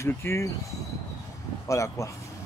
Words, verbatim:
le cul. Voilà quoi.